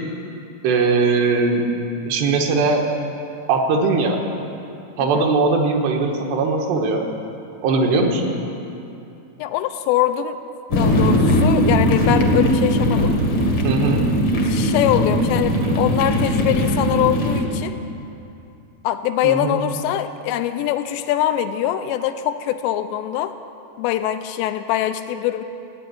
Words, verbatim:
Ee, şimdi mesela atladın ya, Hı havada hı. mavada biri bayılırsa falan nasıl oluyor? Onu biliyor musun? Ya onu sordum daha doğrusu. Yani ben öyle bir şey yaşamadım. Hı hı. Şey oluyormuş yani onlar tecrübeli insanlar olduğu için a- Hı bayılan hı. olursa yani yine uçuş devam ediyor ya da çok kötü olduğunda bayılan kişi yani bayağı ciddi bir durum